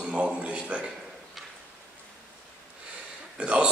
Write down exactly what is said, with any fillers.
zum Morgenlicht weg. Mit